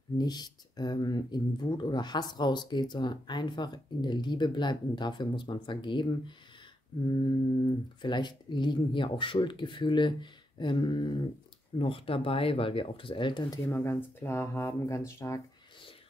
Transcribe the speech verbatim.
nicht ähm, in Wut oder Hass rausgeht, sondern einfach in der Liebe bleibt, und dafür muss man vergeben. Hm, vielleicht liegen hier auch Schuldgefühle ähm, noch dabei, weil wir auch das Elternthema ganz klar haben, ganz stark.